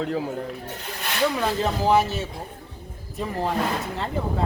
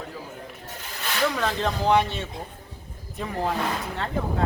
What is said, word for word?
Ndio mulangira muwanyeko. Timuwanyeko tingalya buka.